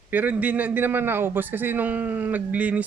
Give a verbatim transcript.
Pero hindi na hindi naman naubos kasi nung naglinis